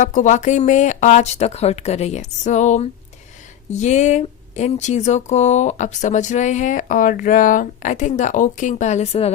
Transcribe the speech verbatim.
आपको वाकई में आज तक हर्ट कर रही है। सो so, ये इन चीजों को आप समझ रहे हैं और I think the oak king palace